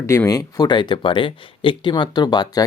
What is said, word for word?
ডিমে ফুটাইতে পারে, একটি মাত্র বাচ্চা